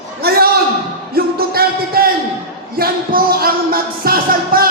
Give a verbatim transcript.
Ngayon, yung Duterte ten, yan po ang magsasalpa